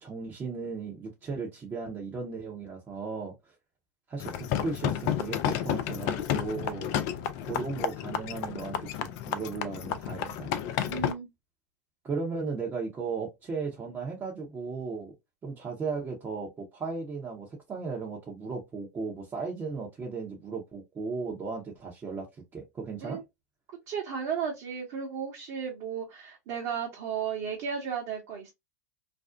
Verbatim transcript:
정신은 육체를 지배한다 이런 내용이라서 사실 북글씨였으면 되게 할것 같아가지고 고용도 가능한 거한테 물어보려고 다 했어요. 그러면은 내가 이거 업체에 전화해가지고 좀 자세하게 더 뭐 파일이나 뭐 색상이나 이런 거 더 물어보고 뭐 사이즈는 어떻게 되는지 물어보고 너한테 다시 연락 줄게. 그거 괜찮아? 응? 그치, 당연하지. 그리고 혹시 뭐 내가 더 얘기해줘야 될 거 있,